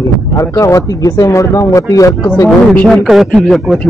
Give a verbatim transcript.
अर्का वती गिसे मर्दम वती अर्क से गोल अर्का वती वती